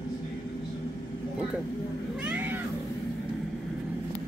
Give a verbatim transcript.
Okay.